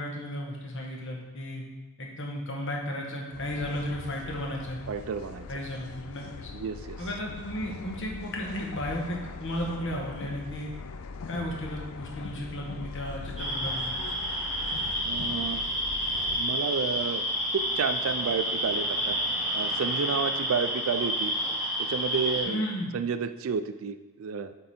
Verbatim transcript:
तुम्ही गोष्टी सांगितलं की एकदम कमबॅक करायचं, काही झालं तरी फायटर बनायचं. फायटर बनायचं काही झालं नक्कीच. Yes yes. बघा तर तुम्ही तुमची कुठली बायोपिक तुम्हाला कुठली आवडली आणि की काय गोष्टी गोष्टी शिकला तुम्ही त्या चित्रपटात? मला खूप छान छान बायोपिक आली. आता संजू नावाची बायोपिक आली होती, त्याच्यामध्ये संजय दत्तची होती ती.